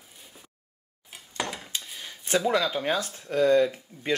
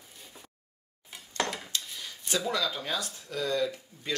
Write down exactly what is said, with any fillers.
Cebulę natomiast bierzemy